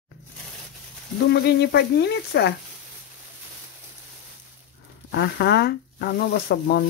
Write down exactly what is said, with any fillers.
Думали, не поднимется? Ага, оно вас обмануло.